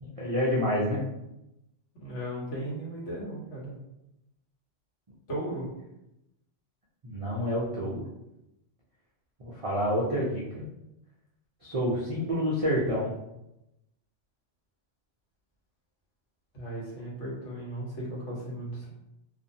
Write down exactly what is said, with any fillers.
Aí é demais, né? Eu não tenho nenhuma ideia não, cara. Touro? Não é o touro. Vou falar outra dica. Sou o símbolo do sertão. Tá, aí você me apertou, hein? Não sei qual que é o símbolo do céu.